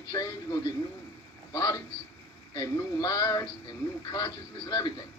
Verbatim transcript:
change. We're going to get new bodies and new minds and new consciousness and everything.